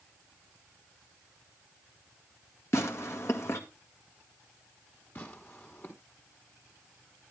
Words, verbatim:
(no speech)